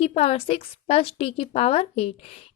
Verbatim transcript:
की power six plus T की power eight.